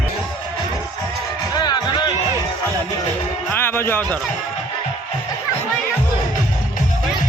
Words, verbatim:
હા બાજુ આવતા